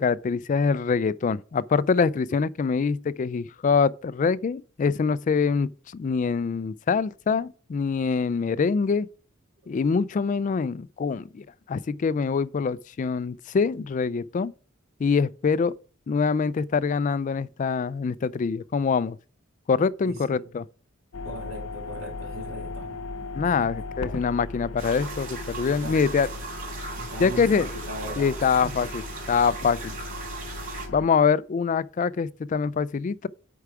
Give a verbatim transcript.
Características del reggaetón. Aparte de las descripciones que me diste, que es hip hop, reggae, eso no se ve en ch- ni en salsa, ni en merengue, y mucho menos en cumbia. Así que me voy por la opción C, reggaetón, y espero nuevamente estar ganando en esta, en esta trivia. ¿Cómo vamos? ¿Correcto o Y sí, incorrecto? correcto, correcto, es el reggaetón. Nada, que es una máquina para esto, súper bien. Mire, ya, Está ya muy que se... fácil, la sí, verdad. estaba fácil, estaba fácil. Vamos a ver una acá que esté también facilita.